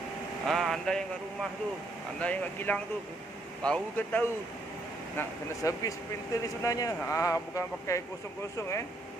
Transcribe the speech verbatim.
Ah, anda yang kat rumah tu, anda yang kat kilang tu, tahu ke tahu nak kena servis printer ni sebenarnya. Ah, bukan pakai kosong-kosong eh.